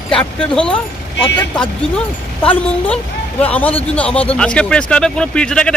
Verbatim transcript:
Captain হলো, অর্থাৎ তার জন্য তার মঙ্গল, এবার আমাদের জন্য আমাদের। আজকে প্রেস ক্লাবে কোনো পীরজাদাকে